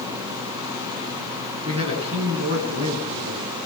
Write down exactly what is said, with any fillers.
We have a King George room.